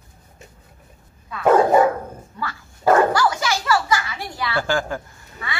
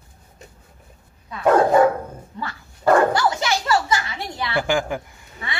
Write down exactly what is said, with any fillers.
干妈，把我吓一跳，干啥呢你呀？啊？